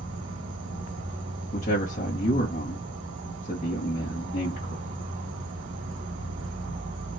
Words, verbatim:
"Whichever side you are on," said the young man named quickly.